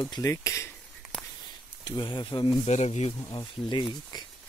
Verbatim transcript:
Lake to have a better view of lake.